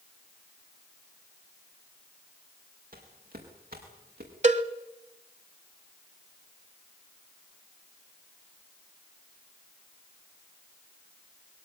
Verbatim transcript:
(no speech)